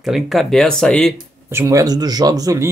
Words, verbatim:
que ela encabeça aí as moedas dos Jogos Olímpicos.